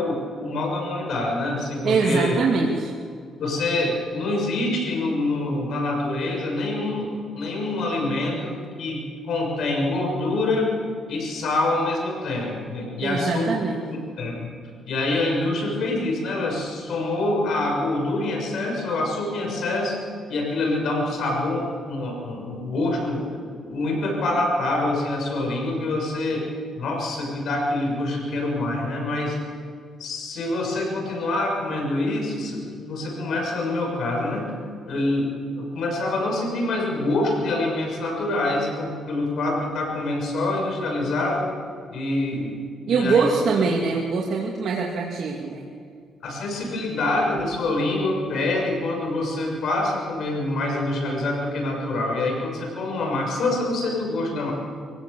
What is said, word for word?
o mal da humanidade, né? Assim, exatamente. Você, não existe no, no, na natureza nenhum, nenhum alimento que contém gordura e sal ao mesmo tempo. E exatamente. E aí a indústria fez isso, né? Ela somou a gordura em excesso, o açúcar em excesso, e aquilo ali dá um sabor, um, um gosto muito hiperpalatável assim, na sua língua, que você, nossa, que dá aquele gosto que quero mais, né? Mas se você continuar comendo isso, você começa, no meu caso, né? Eu começava a não sentir mais o gosto de alimentos naturais, pelo fato de estar comendo só industrializado e E o gosto também, né? O gosto é muito mais atrativo. A sensibilidade da sua língua perde quando você passa a comer mais industrializado do que natural. E aí, quando você come uma maçã, você não sente o gosto da maçã.